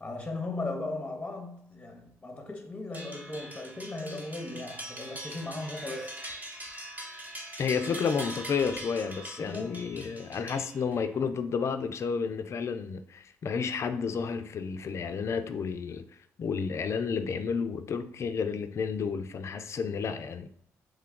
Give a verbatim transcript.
علشان هما لو بقوا مع بعض يعني ما اعتقدش مين اللي هيبقى ضدهم، فالفيلم هيبقى ممل يعني، هيبقوا مركزين معاهم هما بس. هي فكرة منطقية شوية، بس بالظبط. يعني أنا حاسس إن هم هيكونوا ضد بعض بسبب إن فعلا مفيش حد ظاهر في ال... في الإعلانات وال... والإعلان اللي بيعمله تركي غير الاتنين دول، فأنا حاسس إن لأ يعني.